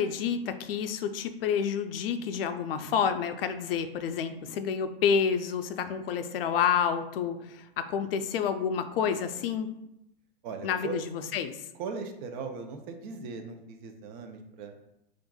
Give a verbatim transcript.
acredita que isso te prejudique de alguma forma? Eu quero dizer, por exemplo, você ganhou peso, você tá com colesterol alto, aconteceu alguma coisa assim Olha, na vida cole de vocês? colesterol eu não sei dizer, não fiz exames pra